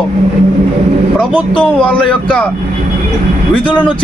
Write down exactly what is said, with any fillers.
ప్రభుత్వం వాళ్ళ యొక్క విధులను